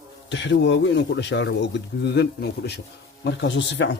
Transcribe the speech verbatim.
تحروا وين كل شهر وقد جذن إنه كل شهر مركزه صفعا